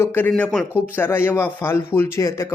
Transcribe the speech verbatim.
કરીને પણ ખૂબ સારા એવા ફાલ ફૂલ છે તે